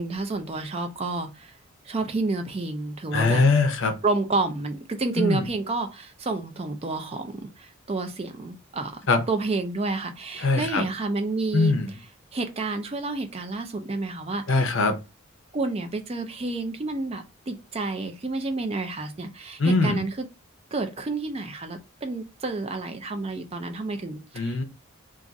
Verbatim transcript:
ถ้าส่วนตัวชอบก็ชอบที่เนื้อเพลงถืออาว่าแบบครับกลมกล่อมมันก็จริงๆเนื้อเพลงอืมก็ส่งส่งตัวของตัวเสียงเอ่อครับตัวเพลงด้วยอะค่ะใช่แล้วครับอย่างเงี้ยค่ะมันมีอืมเหตุการณ์ช่วยเล่าเหตุการณ์ล่าสุดได้ไหมคะว่าได้ครับคุณเนี่ยไปเจอเพลงที่มันแบบติดใจที่ไม่ใช่ Main Artist เนี่ยเหตุอืมการณ์นั้นคือเกิดขึ้นที่ไหนคะแล้วเป็นเจออะไรทำอะไรอยู่ตอนนั้นทำไมถึงอืม